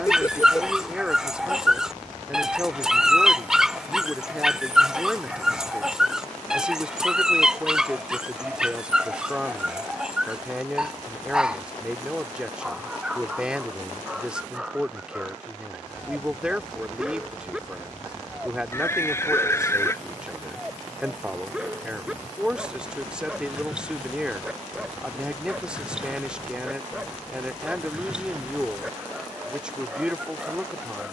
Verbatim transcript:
was the only heir of his uncles, and until his majority, you would have had the enjoyment of his forces, as he was perfectly acquainted with the details of astronomy. D'Artagnan and Aramis made no objection to abandoning this important care to him. We will therefore leave the two friends, who had nothing important to say to each other, and follow Aramis. Forced us to accept a little souvenir, a magnificent Spanish gannet and an Andalusian mule, which were beautiful to look upon.